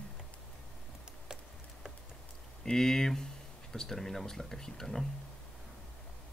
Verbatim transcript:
Y pues terminamos la cajita, ¿no?